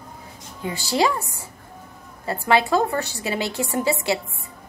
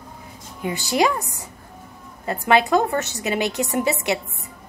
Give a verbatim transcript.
Here she is. That's my Clover. She's going to make you some biscuits.